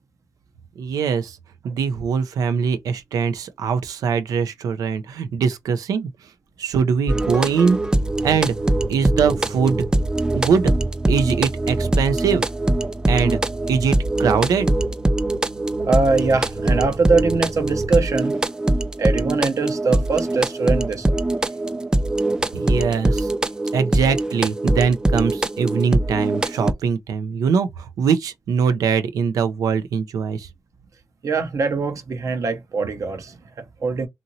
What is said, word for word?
Yes, the whole family stands outside restaurant discussing should we go in and is the food good, is it expensive, and is it crowded. Uh, yeah, and after thirty minutes of discussion, everyone enters the first restaurant they saw. Yes, exactly. Then comes evening time, shopping time, you know, which no dad in the world enjoys. Yeah, dad walks behind like bodyguards, holding